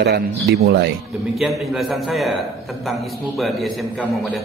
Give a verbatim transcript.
dimulai. Demikian penjelasan saya tentang Ismuba di S M K Muhammadiyah